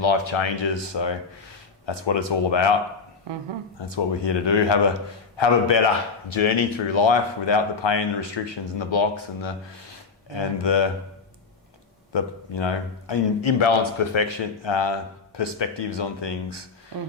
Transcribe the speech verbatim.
life changes, so that's what it's all about. Mm-hmm. That's what we're here to do, have a have a better journey through life without the pain, the restrictions and the blocks and the and the the you know imbalanced perfection uh, perspectives on things.